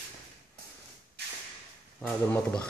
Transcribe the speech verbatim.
هذا المطبخ